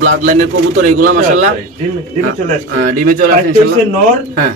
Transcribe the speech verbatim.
blood লাইনের কবুতর এগুলা মাশাআল্লাহ ডিমে চলে আসছে ডিমে চলে আসছে ইনশাআল্লাহ নর হ্যাঁ